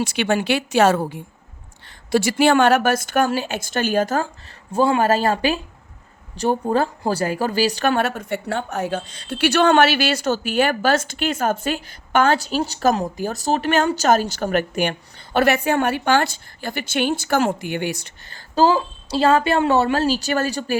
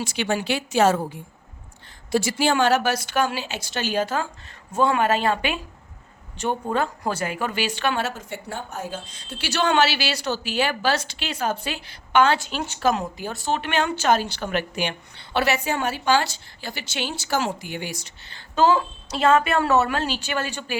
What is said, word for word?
Inch की बन के तैयार होगी। तो जितनी हमारा बस्ट का हमने एक्स्ट्रा लिया था वो हमारा यहाँ पे जो पूरा हो जाएगा और वेस्ट का हमारा परफेक्ट नाप आएगा, क्योंकि जो हमारी वेस्ट होती है बस्ट के हिसाब से पाँच इंच कम होती है और सूट में हम चार इंच कम रखते हैं और वैसे हमारी पाँच या फिर छः इंच कम होती है वेस्ट। तो यहाँ पे हम नॉर्मल नीचे वाली जो प्लेट